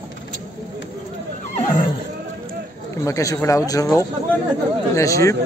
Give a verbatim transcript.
كما كنشوفوا العود جرو نجيب